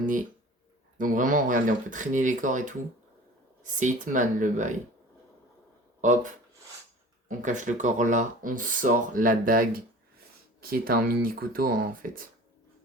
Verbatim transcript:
Donc vraiment, regardez, on peut traîner les corps et tout. C'est Hitman le bail. Hop. On cache le corps là. On sort la dague. Qui est un mini couteau hein, en fait.